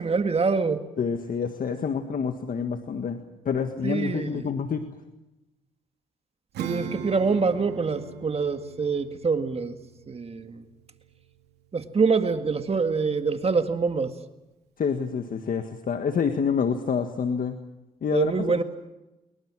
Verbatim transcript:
Me he olvidado. Sí, sí, ese, ese monstruo me gusta también bastante. Pero es bien difícil de Sí, combatir. sí, es que tira bombas, ¿no? Con las, con las, eh, ¿qué son? Las, eh, las plumas de, de las, o- de, de las alas son bombas. Sí, sí, sí, sí, sí, ese está. Ese diseño me gusta bastante. Y Sí, muy además, bueno.